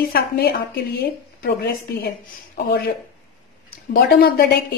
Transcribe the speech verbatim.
साथ में आपके लिए प्रोग्रेस भी है। और बॉटम ऑफ द डेक